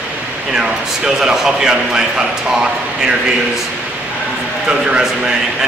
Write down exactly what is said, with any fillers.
you know, skills that'll help you out in life, how to talk, interviews, build your resume.